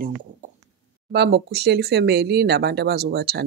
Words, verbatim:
ngoku. Uba mawukuhlela ifemeli nabantu abazobathanda.